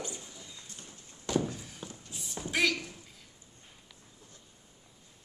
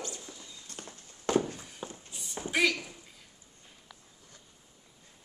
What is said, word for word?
Speak.